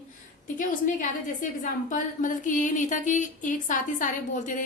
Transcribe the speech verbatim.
ठीक है। उसमें क्या था, जैसे एग्जाम्पल मतलब कि ये नहीं था कि एक साथ ही सारे बोलते रहे,